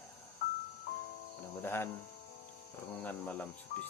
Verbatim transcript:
Mudah-mudahan renungan malam suci